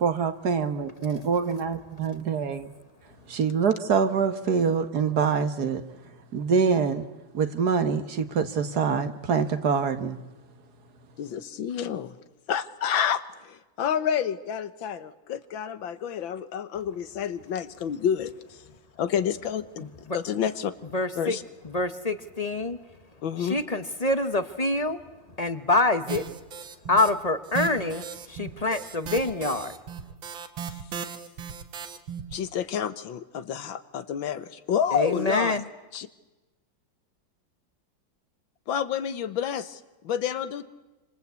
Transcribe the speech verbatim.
for her family in organizing her day. She looks over a field and buys it. Then, with money she puts aside, plant a garden. She's a C E O. Already got a title. Good God Almighty. Go ahead. I'm, I'm, I'm going to be excited tonight. It's going to be good. Okay, let's go, go to the next one. Verse, verse. Six, verse sixteen. Mm-hmm. She considers a field and buys it. Out of her earnings, she plants a vineyard. She's the accounting of the of the marriage. Whoa, amen. She, well, women, you're blessed, but they don't do